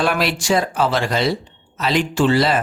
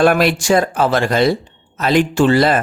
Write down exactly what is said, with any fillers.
முதலமைச்சர் அவர்கள் அளித்துள்ள